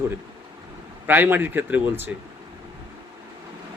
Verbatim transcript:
ধরে প্রাইমারির ক্ষেত্রে বলছে